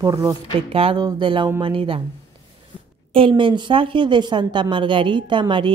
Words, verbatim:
por los pecados de la humanidad. El mensaje de Santa Margarita María